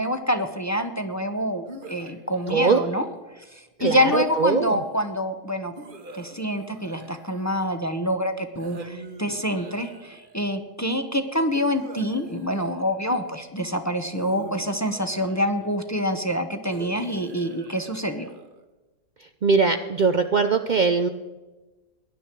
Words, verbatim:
nuevo escalofriante, nuevo eh, con miedo, Todo, ¿no? Y ya claro, luego cuando, todo. cuando, bueno, te sientas que ya estás calmada, ya él logra que tú te centres, eh, ¿qué, qué cambió en ti? Y bueno, obvio, pues desapareció esa sensación de angustia y de ansiedad que tenías y, y- y ¿qué sucedió? Mira, yo recuerdo que él